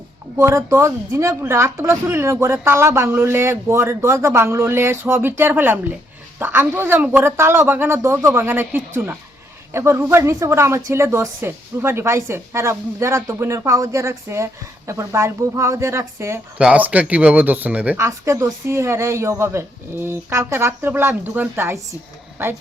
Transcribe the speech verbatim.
গড়ে দশ দিনে রাত্রবেলা শুরু হলে গড়ে তালা বাংলোলে গড়ে দরজা বাংলোলে সব ইটার ফেলামলে তো আমি তো যাবো গড়ে তালাও বাগানা দরজা বাগানা কিচ্ছু না। এরপর রুফার নিচে পরে আমার ছেলে ধরছে, রুফাটি পাইছে, হ্যাঁ যারা তো বোনের ফাও দিয়ে রাখছে, এরপর বাড়ির বউ ফাও দিয়ে রাখছে। আজকে কিভাবে ধরছেন? আজকে ধরছি হ্যাঁ ইয়ে ভাবে, এই কালকে রাত্রেবেলা আমি দোকানতে আইছি।